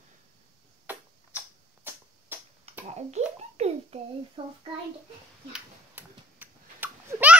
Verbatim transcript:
Gute Soße. Ja.